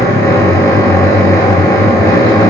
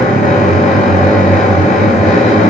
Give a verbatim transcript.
(no speech)